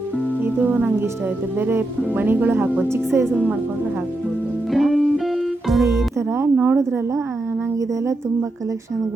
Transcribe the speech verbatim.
ಇದು ನನಗೆ ಇಷ್ಟ ಆಯಿತು. ಬೇರೆ ಮಣಿಗಳು ಹಾಕ್ಬೋದು, ಚಿಕ್ಕ ಸೈಜಲ್ಲಿ ಮಾಡಿಕೊಂಡ್ರೆ ಹಾಕ್ಬೋದು ಅಂತ ನೋಡಿ. ಈ ಥರ ನೋಡಿದ್ರಲ್ಲ, ನನಗೆ ಇದೆಲ್ಲ ತುಂಬ ಕಲೆಕ್ಷನ್